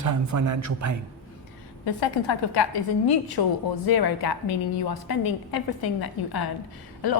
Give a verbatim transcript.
term financial pain. The second type of gap is a neutral or zero gap, meaning you are spending everything that you earn. A lot